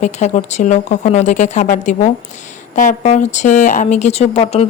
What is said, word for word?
অপেক্ষা করছিল কখন ওদেরকে খাবার দিব। তারপর হচ্ছে আমি কিছু পটল